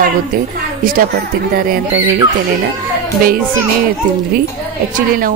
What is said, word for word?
ಆಗುತ್ತೆ ಇಷ್ಟಪಟ್ಟು ತಿಂತಾರೆ ಅಂತ ಹೇಳಿ ತಲೆನ ಬೇಯಿಸಿನೇ ತಿಂದ್ವಿ. ಆ್ಯಕ್ಚುಲಿ ನಾವು